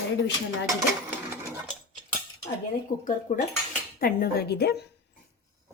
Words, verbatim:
ಎರಡು ವಿಷಲ್ ಆಗಿದೆ. ಹಾಗೆಯೇ ಕುಕ್ಕರ್ ಕೂಡ ತಣ್ಣಗಾಗಿದೆ.